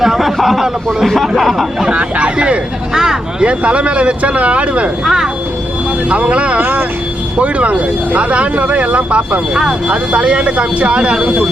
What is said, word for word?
என் தலைமையில வச்சா நான் ஆடுவேன், அவங்களாம் போயிடுவாங்க. அது ஆடினாதான் எல்லாம் பார்ப்பாங்க. அது தலையாண்டு காமிச்சு ஆடு ஆடுன்னு சொல்லி